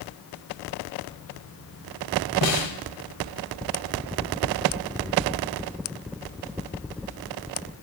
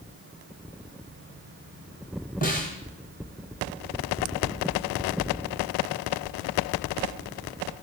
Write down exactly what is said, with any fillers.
(no speech)